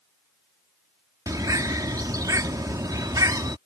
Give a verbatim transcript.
(no speech)